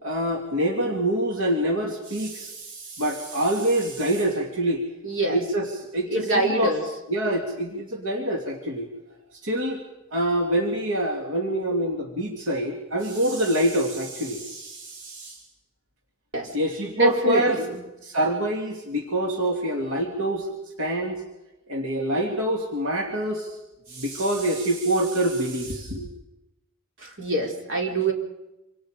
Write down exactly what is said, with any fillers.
uh, never moves and never speaks, but always guide us. Actually, it's a Yes, s- it's a it symbol guides of, us. yeah. It's it, it's a guide us actually. Still, uh, when we uh, when we are in the beach side, I will go to the lighthouse actually. Yes, A ship or fire definitely. survives because of a lighthouse stands, and a lighthouse matters because a ship worker believes. Yes, I do